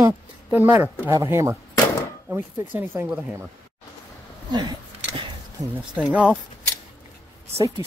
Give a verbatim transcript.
Doesn't matter. I have a hammer. And we can fix anything with a hammer. Clean this thing off. Safety